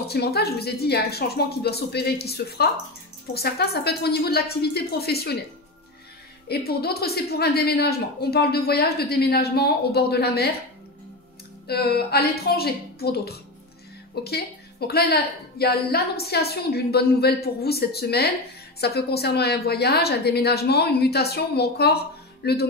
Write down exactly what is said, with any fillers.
sentimentale, je vous ai dit, il y a un changement qui doit s'opérer, qui se fera. Pour certains, ça peut être au niveau de l'activité professionnelle. Et pour d'autres, c'est pour un déménagement. On parle de voyage, de déménagement au bord de la mer, euh, à l'étranger, pour d'autres. Ok? Donc là, il y a l'annonciation d'une bonne nouvelle pour vous cette semaine. Ça peut concerner un voyage, un déménagement, une mutation ou encore le domaine.